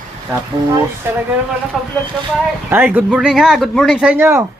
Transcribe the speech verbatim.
Tapos... Ay, talaga naman naka-vlog ka pa. Ay, good morning ha. Good morning sa inyo.